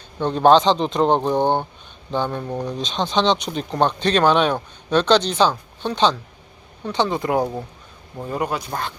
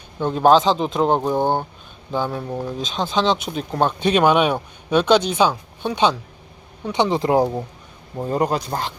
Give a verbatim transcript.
여기 마사도 들어가고요. 그 다음에 뭐 여기 사, 산야초도 있고 막 되게 많아요. 열 가지 이상. 훈탄 훈탄도 들어가고 뭐 여러가지 막